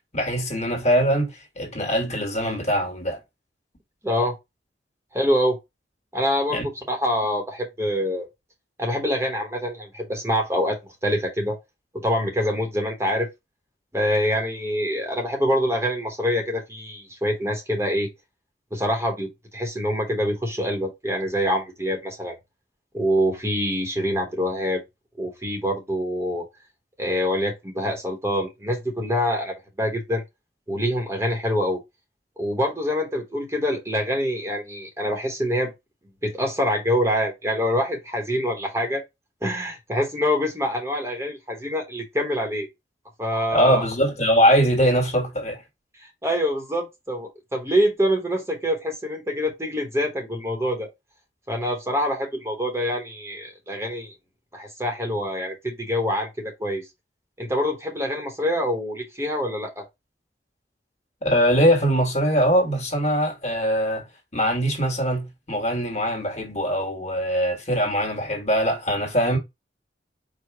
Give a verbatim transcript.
بحس ان انا فعلا اتنقلت للزمن بتاعهم ده. اه، حلو قوي. انا برضو يعني بصراحه بحب انا بحب الاغاني عامه، يعني بحب اسمعها في اوقات مختلفه كده، وطبعا بكذا مود زي ما انت عارف. ب- يعني انا بحب برضو الاغاني المصريه كده، في شويه ناس كده ايه، بصراحه بي- بتحس ان هم كده بيخشوا قلبك، يعني زي عمرو دياب مثلا، وفي شيرين عبد الوهاب، وفي برضو آه، وليكن بهاء سلطان. الناس دي كلها انا بحبها جدا، وليهم اغاني حلوه قوي. وبرضو زي ما انت بتقول كده الاغاني، يعني انا بحس ان هي بتاثر على الجو العام. يعني لو الواحد حزين ولا حاجه تحس ان هو بيسمع انواع الاغاني الحزينه اللي تكمل عليه. ف اه بالظبط، هو عايز يضايق نفسه اكتر يعني. ايوه بالظبط. طب طب ليه تعمل في نفسك كده؟ تحس ان انت كده بتجلد ذاتك بالموضوع ده. فانا بصراحه بحب الموضوع ده يعني. الاغاني بحسها حلوه، يعني بتدي جو عام كده كويس. انت برضو بتحب الاغاني المصريه او ليك فيها ولا لا؟ آه ليا في المصرية، اه بس انا آه ما عنديش مثلا مغني معين بحبه او آه فرقة معينة بحبها، لا انا فاهم.